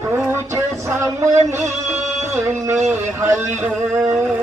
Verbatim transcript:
तुझे सामने में हल्लू